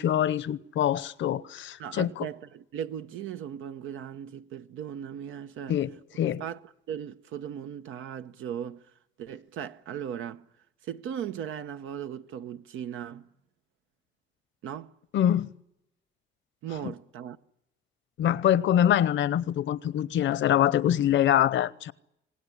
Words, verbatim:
fiori sul posto. No, Cioè, co- aspetta, le cugine sono un po' inquietanti, perdonami, eh, cioè, sì, con il sì, fatto del fotomontaggio, de- cioè, allora, se tu non ce l'hai una foto con tua cugina, no? mm. Morta, Ma poi come mai non è una foto con tua cugina se eravate così legate? Cioè,